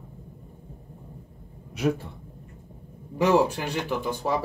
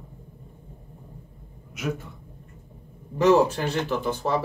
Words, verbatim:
Żyto. Było przężyto, to słabe.